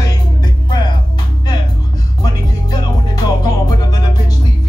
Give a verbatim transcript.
Hey, they proud now. Money came down when they dog gone, but I let a bitch leave.